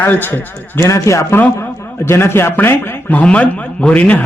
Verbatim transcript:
ખ્યાલ છે જેનાથી આપણો જેનાથી આપણે મોહમ્મદ ઘોરીને